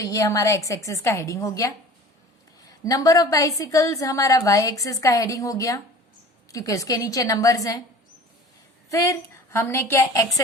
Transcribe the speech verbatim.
ये हमारा x axis का हेडिंग हो गया। नंबर ऑफ बाइसिकल्स हमारा वाई एक्सिस का हेडिंग हो गया क्योंकि उसके नीचे नंबर्स हैं। फिर हमने क्या एक्स